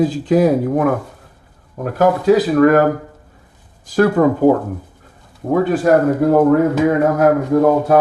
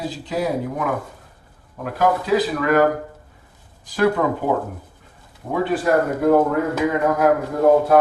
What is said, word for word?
as you can. You want to, on a competition rib, super important. We're just having a good old rib here, and I'm having a good old time.